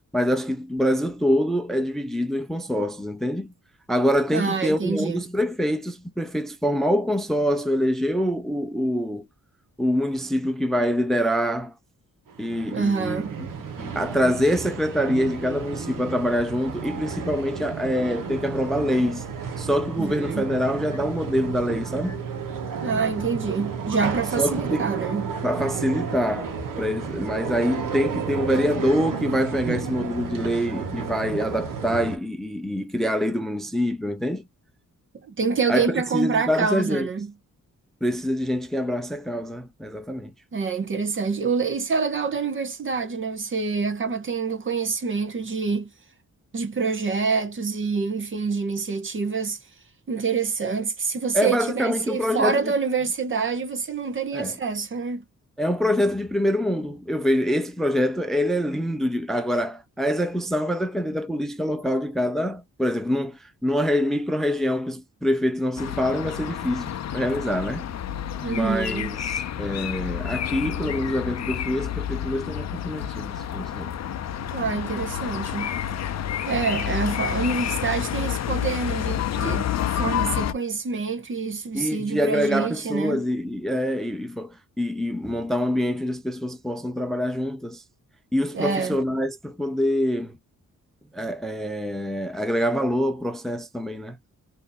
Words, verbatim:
mas acho que o Brasil todo é dividido em consórcios, entende? Agora tem que Ah, ter um dos entendi. prefeitos, para o prefeito formar o consórcio, eleger o, o, o, o município que vai liderar e, Aham. e a trazer as secretarias de cada município para trabalhar junto e principalmente é, ter que aprovar leis. Só que o governo Uhum. federal já dá um modelo da lei, sabe? Ah, entendi. Já para Só que facilitar, né? para facilitar para eles, mas aí tem que ter um vereador que vai pegar esse modelo de lei e vai adaptar e, e- e criar a lei do município, entende? Tem que ter Aí alguém para precisa de comprar a vários causa, né? agentes. Precisa de gente que abrace a causa, exatamente. É interessante. O le- Isso é legal da universidade, né? Você acaba tendo conhecimento de, de projetos e, enfim, de iniciativas interessantes que se É você basicamente um tivesse projeto fora da de, universidade, você não teria é, acesso, né? é um projeto de primeiro mundo. Eu vejo esse projeto, ele é lindo. De, agora, a execução vai depender da política local de cada, por exemplo, num, numa re- micro-região que os prefeitos não se falam, vai ser difícil realizar, né? Uhum. Mas é, aqui, pelo menos o evento que eu fui, as prefeituras estão muito comprometidas com isso, né? Ah, interessante. É, a fa- a universidade tem esse poder, né, de, de fornecer conhecimento e E subsídio de pra agregar gente, né? pessoas e, e, é, e, e fo- e- e montar um ambiente onde as pessoas possam trabalhar juntas. E os É, profissionais para poder é, é, agregar valor ao processo também, né?